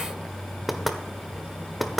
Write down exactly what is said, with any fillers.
(no speech)